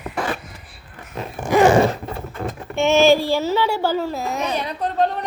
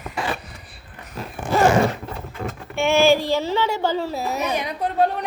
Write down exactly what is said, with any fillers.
இது என்னோட பலூனு? எனக்கு ஒரு பலூன்.